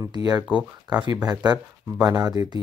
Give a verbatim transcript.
Interior को काफ़ी बेहतर बना देती है।